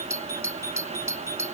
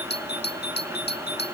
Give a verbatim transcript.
(no speech)